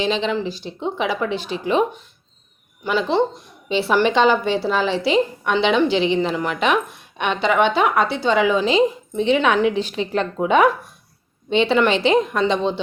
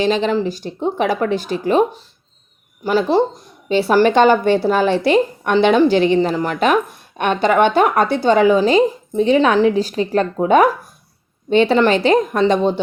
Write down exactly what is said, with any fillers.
Vizianagaram district Kadapa డిస్టిక్లో మనకు సమ్మెకాల వేతనాలు అయితే అందడం జరిగిందనమాట. తర్వాత అతి త్వరలోనే మిగిలిన అన్ని డిస్ట్రిక్ట్లకు కూడా వేతనం అయితే అందబోతుంది.